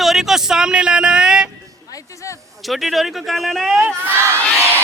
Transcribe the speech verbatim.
डोरी को सामने लाना है। छोटी डोरी को कहाँ लाना है?